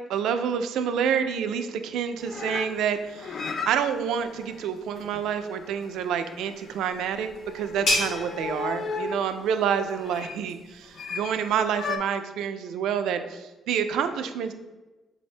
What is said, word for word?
a level of similarity, at least akin to saying that I don't want to get to a point in my life where things are like anticlimactic because that's kind of what they are. You know, I'm realizing like going in my life and my experience as well that the accomplishments